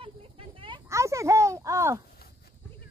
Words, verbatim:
ai sẽ thế ờ